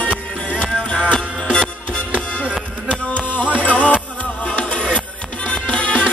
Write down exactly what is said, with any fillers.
(no speech)